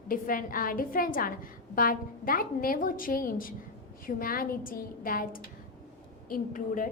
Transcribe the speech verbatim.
different uh, different ആണ്. But that never changed humanity that included